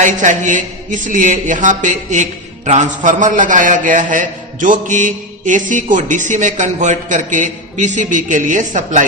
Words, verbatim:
चाहिए, इसलिए यहाँ पे एक ट्रांसफार्मर लगाया गया है जो कि एसी को डीसी में कन्वर्ट करके पीसीबी के लिए सप्लाई